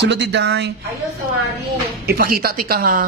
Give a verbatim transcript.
Sulod di day. Ayo, sorry. Ipakita ti ka ha.